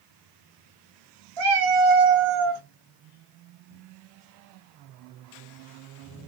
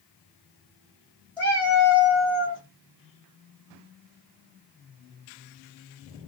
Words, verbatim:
(no speech)